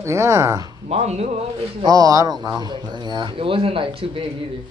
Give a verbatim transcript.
Yeah. Mom knew all this. Oh, I don't know. Yeah. It wasn't like too big either.